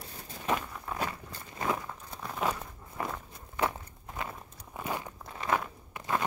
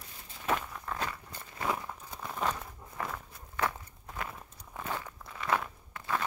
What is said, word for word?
(no speech)